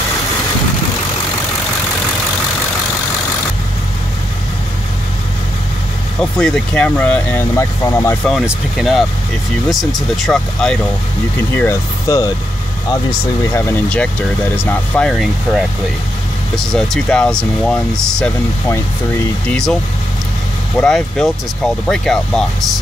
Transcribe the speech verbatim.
Hopefully the camera and the microphone on my phone is picking up. If you listen to the truck idle, you can hear a thud. Obviously we have an injector that is not firing correctly. This is a two thousand one seven point three diesel. What I've built is called a breakout box.